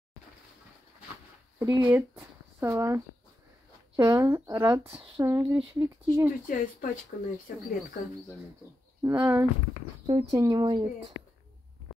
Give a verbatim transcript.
Привет, сова. Че, рад, что мы пришли к тебе? Что у тебя испачканная вся клетка? Да, что у тебя не моет.